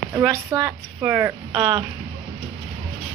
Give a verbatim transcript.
rust slats for uh